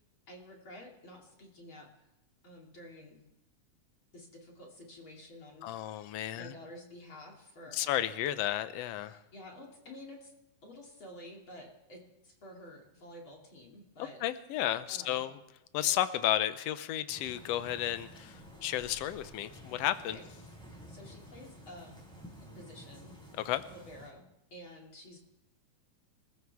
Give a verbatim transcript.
I regret not speaking up, um, during this difficult situation on Oh, my man. daughter's behalf for Sorry to her hear that, yeah. yeah, well, it's I mean, it's a little silly, but it's for her volleyball team, but, Okay, yeah, um so let's talk about it. Feel free to go ahead and share the story with me. What happened? Okay. So she plays a position, Okay. libero, and she's